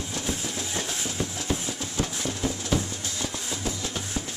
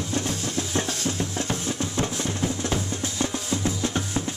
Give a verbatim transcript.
(no speech)